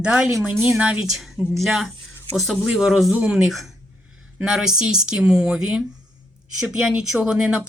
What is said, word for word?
Далі мені навіть для особливо розумних на російській мові, щоб я нічого не наплутала.